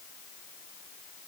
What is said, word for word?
(no speech)